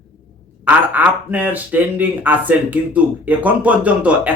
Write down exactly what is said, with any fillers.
আর আপনার স্ট্যান্ডিং আছেন, কিন্তু এখন পর্যন্ত